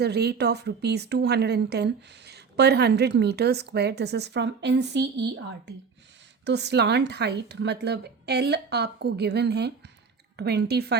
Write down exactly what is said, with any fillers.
the rate of rupees two hundred ten per one hundred meters square. This is from N C E R T. तो slant height मतलब L आपको given है twenty-five